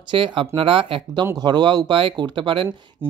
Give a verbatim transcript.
হচ্ছে আপনারা একদম ঘরোয়া উপায়ে করতে পারেন।